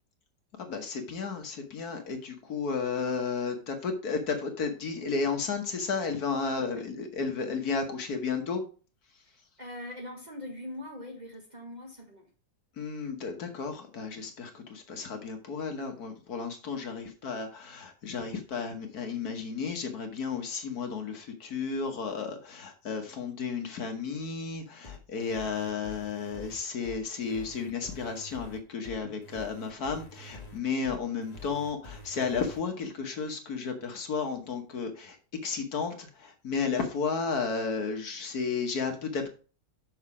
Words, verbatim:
Ah bah c'est bien, c'est bien. Et du coup, euh, ta pote, euh, ta pote a dit, elle est enceinte, c'est ça? Elle va, elle, elle, elle vient accoucher bientôt? Euh, elle est enceinte de huit mois, ouais, il lui reste un mois seulement. Hmm, d- d'accord. Bah j'espère que tout se passera bien pour elle, hein. Moi, pour l'instant, j'arrive pas, à- j'arrive pas à, m- à imaginer. J'aimerais bien aussi, moi, dans le futur, euh, euh, fonder une famille. Et euh, c'est, c'est, c'est une aspiration avec, que j'ai avec euh, ma femme. Mais euh, en même temps, c'est à la fois quelque chose que j'aperçois en tant que excitante, mais à la fois, euh, je- c'est, j'ai un peu